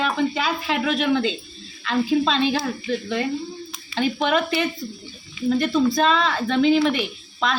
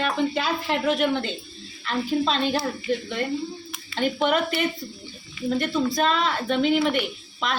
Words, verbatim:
आपण त्याच हायड्रोजनमध्ये आणखीन पाणी घालतोय आणि परत तेच म्हणजे तुमच्या जमिनीमध्ये पाच